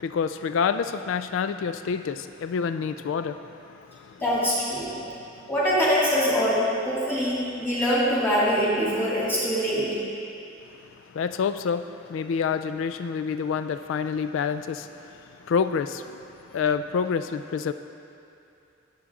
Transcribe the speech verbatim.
Because regardless of nationality or status, everyone needs water. That's true. Water connects us all. Hopefully, we learn to value it before it's too late. Let's hope so. Maybe our generation will be the one that finally balances progress, uh, progress with preservation.